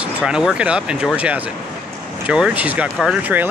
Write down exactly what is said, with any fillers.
Trying to work it up, and George has it. George, he's got Carter trailing.